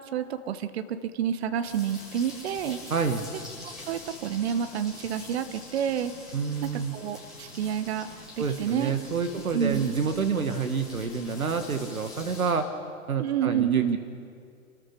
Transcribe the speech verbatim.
そういうとこ積極的に探しに行ってみて、はい。で、そういうとこでね、また道が開けて、うーなんかん。こう知り合いがでそうですよね。きてね。そういうところで、うん。地元にもやはりいい人がいるんだなっていうことが分かれば、あの、うんさらに勇気うん。